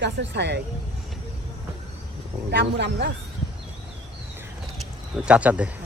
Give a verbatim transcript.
গাছের ছায়ায় আম্মুর আম গাছ চাচা দে